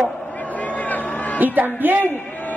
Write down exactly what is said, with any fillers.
Y también